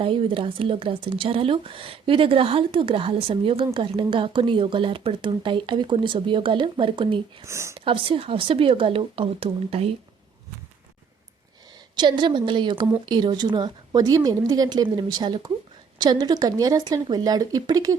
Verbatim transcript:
వివిధ రాశుల్లో గ్రహ సంచారాలు వివిధ గ్రహాలతో గ్రహాల సంయోగం కారణంగా కొన్ని యోగాలు ఏర్పడుతుంటాయి. అవి కొన్ని శుభయోగాలు, మరికొన్ని అశు అశుభయోగాలు అవుతూ ఉంటాయి. చంద్రమంగళ యోగము ఈ రోజున ఉదయం ఎనిమిది గంటల ఎనిమిది నిమిషాలకు చంద్రుడు కన్యా రాశిలోకి వెళ్ళాడు. ఇప్పటికీ